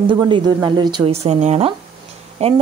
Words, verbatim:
എന്തുകൊണ്ട് ഇതൊരു നല്ലൊരു ചോയ്സ് തന്നെയാണ്.